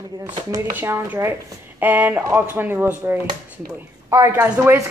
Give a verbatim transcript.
Gonna be the smoothie challenge, right? And I'll explain the rules very simply. Alright guys, the way it's